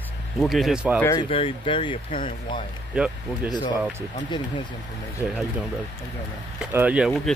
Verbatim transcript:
We'll get and his file very, too. Very, very, very apparent why. Yep, we'll get his so file too. I'm getting his information. Yeah, how you doing, brother? How you doing, man? Uh, yeah, we'll get